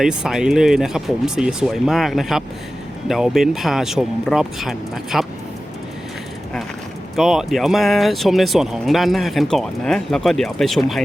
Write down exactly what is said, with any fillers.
ใสๆเลยนะครับผมสีสวยมากนะครับเดี๋ยวเบนซ์พาชมรอบคันนะครับอ่ะก็เดี๋ยวมาชมในส่วนของด้านหน้ากันก่อนนะแล้วก็เดี๋ยวไปชมภาย